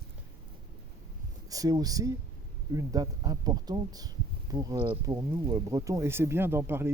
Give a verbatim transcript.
c'est aussi une date importante pour, pour nous, Bretons, et c'est bien d'en parler